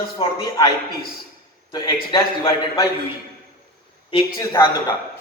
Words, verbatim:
for the eyepiece, तो h dash divided by ue. एक चीज ध्यान दो बेटा,